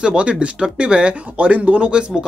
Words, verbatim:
बहुत ही डिस्ट्रक्टिव है और इन दोनों को इस